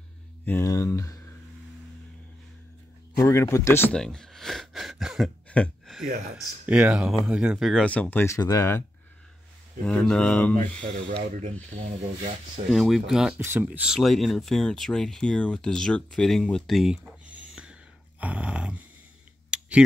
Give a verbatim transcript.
And where are we going to put this thing? Yeah. Yeah, well, we're going to figure out some place for that. If and um, I might try to route it into one of those access. And we've got some slight interference right here with the Zerk fitting with the uh,